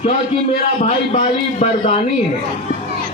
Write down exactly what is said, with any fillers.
क्योंकि मेरा भाई बाली बरदानी है।